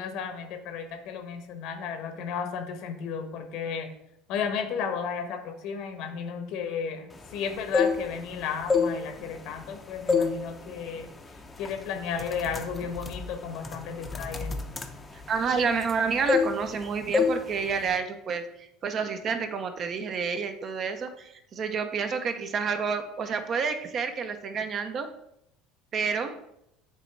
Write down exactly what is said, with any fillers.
solamente, pero ahorita que lo mencionas, la verdad tiene bastante sentido porque obviamente la boda ya se aproxima. Imagino que si es verdad que Benny la ama y la quiere tanto, pues imagino que quiere planearle algo bien bonito con bastantes detalles. Ajá, y la mejor amiga la conoce muy bien porque ella le ha hecho pues, pues su asistente, como te dije, de ella y todo eso. Entonces yo pienso que quizás algo, o sea, puede ser que lo esté engañando, pero